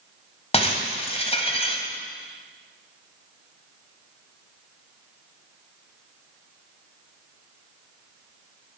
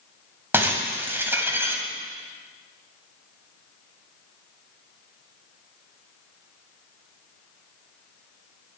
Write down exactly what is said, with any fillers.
(no speech)